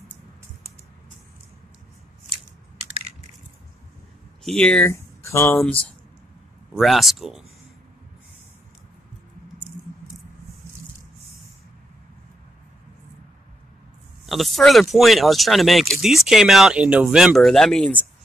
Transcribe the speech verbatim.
Here comes Rascal. Now, the further point I was trying to make, if these came out in November, that means